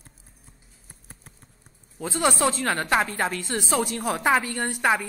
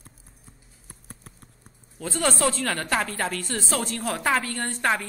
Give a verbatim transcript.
我这个受精卵的大 B 大 B 是受精后大 B 跟大 B